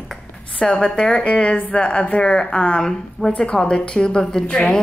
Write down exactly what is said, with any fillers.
So, but there is the other, um, what's it called? The tube of the drain.